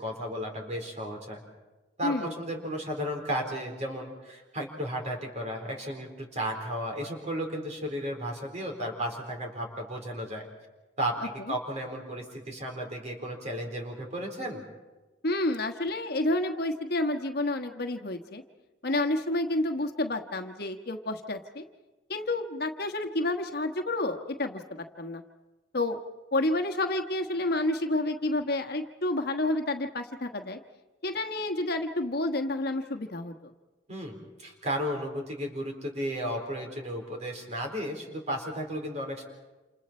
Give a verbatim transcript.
কথা বলাটা বেশ সহজ হয়। তার হুম। পছন্দের কোনো সাধারণ কাজে যেমন হা একটু হাঁটাহাঁটি করা, একসঙ্গে একটু চা খাওয়া এসব করলেও কিন্তু শরীরের ভাষা দিয়েও তার পাশে থাকার ভাবটা বোঝানো যায়। তো আপনি কি ওকে। কখনো এমন পরিস্থিতি সামলাতে গিয়ে কোনো চ্যালেঞ্জের মুখে পড়েছেন? হুম, আসলে এই ধরনের পরিস্থিতি আমার জীবনে অনেকবারই হয়েছে। মানে অনেক সময় কিন্তু বুঝতে পারতাম যে কেউ কষ্টে আছে। কিন্তু তাকে আসলে কিভাবে সাহায্য করব এটা বুঝতে পারতাম না। তো পরিবারের সবাইকে আসলে মানসিকভাবে কিভাবে আরেকটু ভালোভাবে তাদের পাশে থাকা যায়, সেটা নিয়ে যদি আরেকটু বলতেন তাহলে আমার সুবিধা হতো। হুম, কারো অনুভূতিকে গুরুত্ব দিয়ে অপ্রয়োজনীয় উপদেশ না দিয়ে শুধু পাশে থাকলেও কিন্তু অনেক